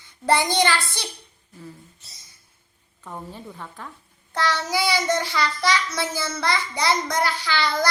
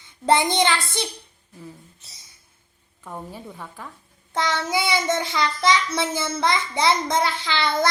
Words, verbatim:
Bani Rasyid. Hmm. Kaumnya durhaka? Kaumnya yang durhaka menyembah dan berhala.